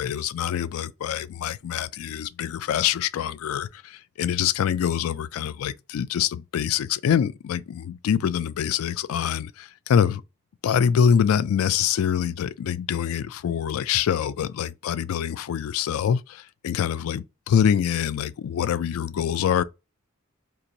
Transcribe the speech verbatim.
It was an audiobook by Mike Matthews, Bigger, Faster, Stronger, and it just kinda goes over kind of like the just the basics and, like, deeper than the basics on kind of bodybuilding, but not necessarily like like doing it for, like, show, but, like, bodybuilding for yourself and kind of, like, putting in, like, whatever your goals are